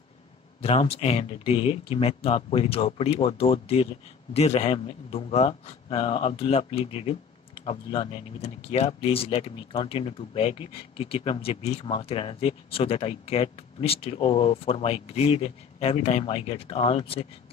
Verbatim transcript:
Drums and day कि मैं आपको एक झोपड़ी और दो दिर दिरहम दूंगा। अब्दुल्ला प्लीडेड, अब्दुल्ला ने निवेदन किया, please let me continue to bag कि कृपया मुझे भीख मांगते रहने दे, so that I get punished for my grid every time I get arms